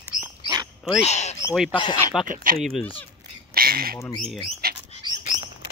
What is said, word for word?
Oi, oi, bucket, bucket thievers on the bottom here.